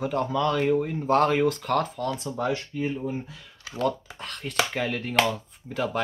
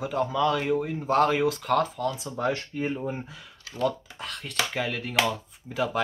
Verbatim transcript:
Wird auch Mario in Varios Kart fahren zum Beispiel und wird ach, richtig geile Dinger mit dabei.